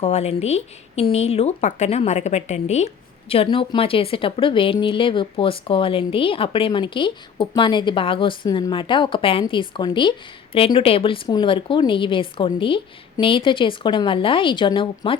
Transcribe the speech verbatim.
చేసుకోవాలండి. ఈ నీళ్ళు పక్కన మరగబెట్టండి. జొన్న ఉప్మా చేసేటప్పుడు వేడి నీళ్ళే పోసుకోవాలండి. అప్పుడే మనకి ఉప్మా అనేది బాగా వస్తుందన్నమాట. ఒక ప్యాన్ తీసుకోండి. రెండు టేబుల్ స్పూన్ల వరకు నెయ్యి వేసుకోండి. నెయ్యితో చేసుకోవడం వల్ల ఈ జొన్న ఉప్మా